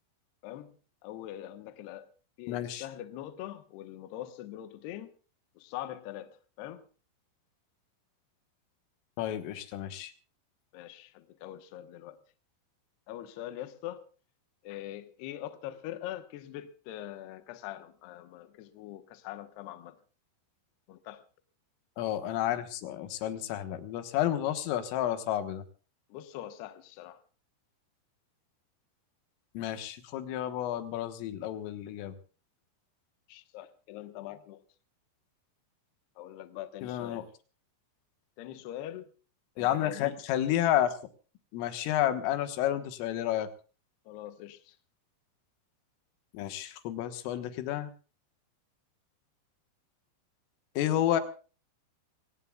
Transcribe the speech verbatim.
فاهم؟ او عندك ال- في ماشي. السهل بنقطه والمتوسط بنقطتين والصعب بثلاثه، فاهم؟ طيب قشطة ماشي. ماشي، هديك اول سؤال دلوقتي. اول سؤال يا اسطى، آه، ايه اكتر فرقه كسبت آه، كاس عالم، آه، ما كسبوا كاس عالم، فاهم؟ عامه منتخب. اه انا عارف السؤال السؤال ده سهل، ده سؤال متوسط ولا سهل ولا صعب ده؟ بص هو سهل الصراحه. ماشي خد يا بابا البرازيل اول اجابة. مش سهل كده، انت معاك نقطه. هقول لك بقى تاني كده أنا سؤال. نقطة. تاني سؤال. يا عم آه خ- مين. خليها خ- ماشيها، انا سؤال وانت سؤال، ايه رأيك؟ خلاص قشطه. ماشي خد بقى السؤال ده كده. ايه هو